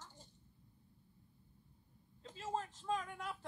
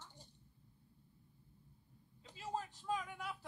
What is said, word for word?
If you weren't smart enough to